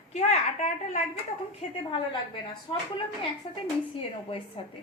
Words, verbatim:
কি হয় আটা আটা লাগবে, তখন খেতে ভালো লাগবে না। সবগুলো আমি একসাথে মিশিয়ে নেবো এর সাথে।